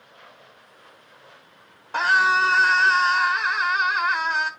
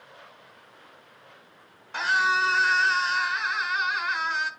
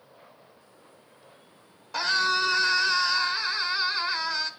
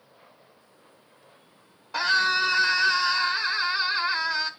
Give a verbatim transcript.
(no speech)